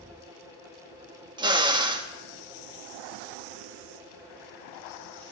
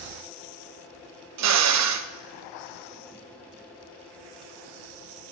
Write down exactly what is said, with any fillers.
(no speech)